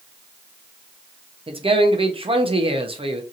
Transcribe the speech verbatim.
It's going to be twenty years for you.